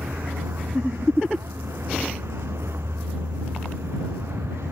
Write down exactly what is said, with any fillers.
(no speech)